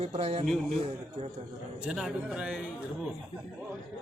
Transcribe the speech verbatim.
ಅಭಿಪ್ರಾಯ ಜನ ಅಭಿಪ್ರಾಯ ಇರ್ಬೋದು.